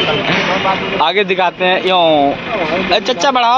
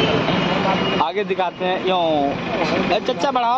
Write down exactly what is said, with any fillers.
आगे दिखाते हैं। यो चच्चा बढ़ाओ।